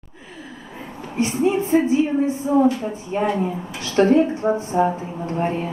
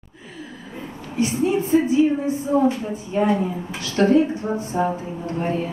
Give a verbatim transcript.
И снится дивный сон Татьяне, что век двадцатый на дворе.